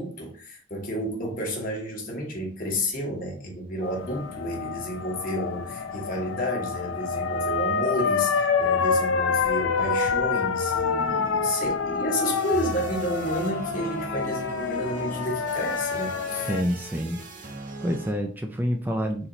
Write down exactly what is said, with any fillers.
Porque o, o personagem, justamente, ele cresceu, né? Ele virou adulto, ele desenvolveu rivalidades, ele desenvolveu amores, ele desenvolveu paixões e, sei, e essas coisas da vida humana que a gente vai desenvolvendo na medida que cresce, né? Sim, sim. Pois é, tipo, em falar